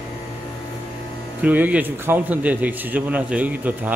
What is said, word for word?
그리고 여기가 지금 카운터인데 되게 지저분하죠. 여기도 다